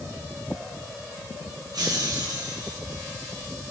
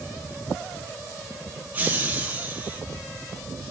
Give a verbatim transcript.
(no speech)